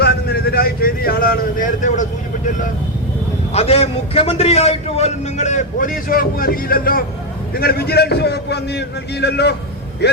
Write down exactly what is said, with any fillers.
ായി ചെയ്തയാളാണ്. നേരത്തെ ഇവിടെ സൂചിപ്പിച്ചല്ലോ. അതേ മുഖ്യമന്ത്രിയായിട്ട് പോലും നിങ്ങൾ പോലീസ് വകുപ്പ് നൽകിയില്ലല്ലോ, നിങ്ങൾ വിജിലൻസ് വകുപ്പ് നൽകിയില്ലല്ലോ.